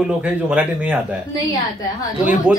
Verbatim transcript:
लोग हैं जो मराठी नहीं आता है नहीं आता है हाँ, तो ये बहुत